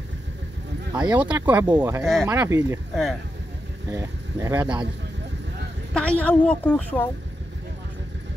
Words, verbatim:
Aí é outra coisa boa, é, é maravilha. É. É, é verdade. Tá aí a lua com o sol.